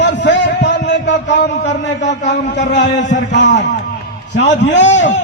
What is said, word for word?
और शेर पालने का काम करने का काम कर रहा है सरकार। साथियों